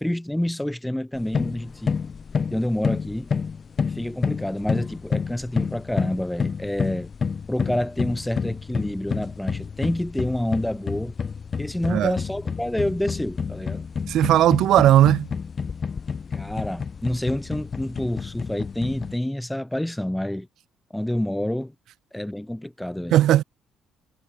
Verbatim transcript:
frio extremo e sol extremo também, onde a gente, de onde eu moro aqui, fica complicado. Mas é tipo, é cansativo pra caramba, velho. É, pro cara ter um certo equilíbrio na prancha, tem que ter uma onda boa, porque senão o cara É. só valeu, desceu, tá ligado? Sem falar o tubarão, né? Cara, não sei onde se um, um tu surfa aí tem, tem essa aparição, mas onde eu moro é bem complicado, velho.